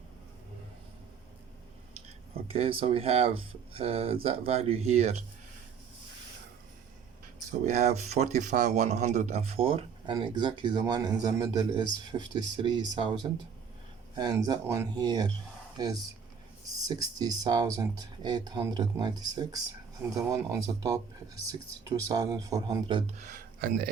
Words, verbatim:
Okay, so we have uh, that value here. So we have forty-five one hundred four, and exactly the one in the middle is fifty-three thousand, and that one here is sixty thousand eight hundred ninety-six, and the one on the top is sixty-two thousand four hundred eight.